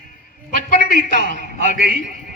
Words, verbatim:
बचपन बीता, आ गई